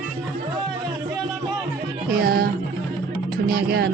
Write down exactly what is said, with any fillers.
Kaya ধুনীয়াকৈ